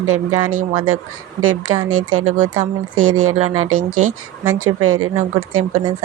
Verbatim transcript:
డెబ్జానీ మోదక్. డెబ్జానీ తెలుగు, తమిళ సీరియళ్లలో నటించి మంచి పేరును, గుర్తింపును